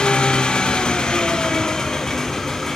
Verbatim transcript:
(no speech)